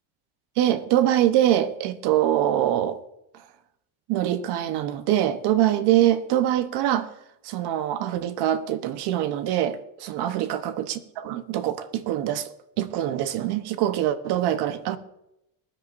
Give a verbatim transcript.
で、ドバイで、えっと、乗り換えなので、ドバイで、ドバイから、そのアフリカって言っても広いので、そのアフリカ各地、多分どこか行くんです、行くんですよね。飛行機がドバイから